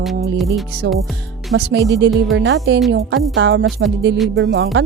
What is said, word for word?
lyrics. So, mas may di-deliver natin yung kanta or mas ma-deliver mo ang kanta